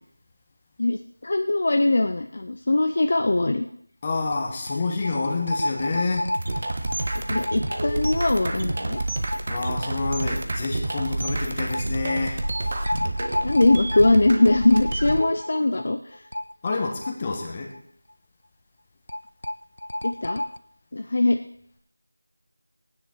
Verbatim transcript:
いや、一旦の終わりではない。あの、その日が終わり。ああ、その日が終わるんですよね。いや、一旦には終わらないよ。ああ、そのラーメンぜひ今度食べてみたいですね。なんで今食わねえんだよ。お前注文したんだろ。あれ今作ってますよね。できた？はいはい。